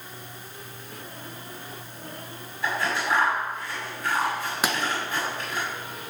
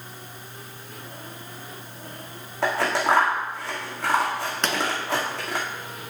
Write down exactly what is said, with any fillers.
(no speech)